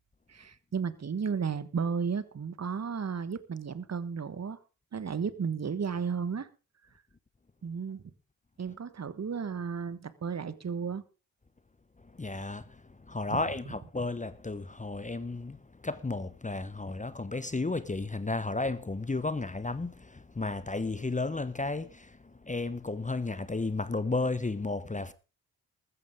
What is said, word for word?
Nhưng mà, kiểu như là, bơi á cũng có, ơ, giúp mình giảm cân nữa, với lại giúp mình dẻo dai hơn á. Ừm, em có thử, ơ, tập bơi lại chưa? Dạ, hồi đó em học bơi là từ hồi em cấp một, là hồi đó còn bé xíu à chị, thành ra hồi đó em cũng chưa có ngại lắm. Mà tại vì khi lớn lên cái em cũng hơi ngại, tại vì mặc đồ bơi thì một là